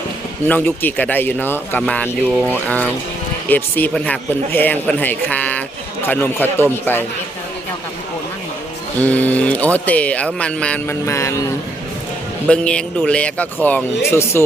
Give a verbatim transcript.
น้องยุกิก็ได้อยู่เนาะกะมานอยู่อ่า เอฟ ซี เพิ่นหักเพิ่นแพงเพิ่นให้ค่าขนมข้าวต้มไปอืมโอ้เตเอามันมันมันมันเบิ่งแยงดูแลก็ของสู้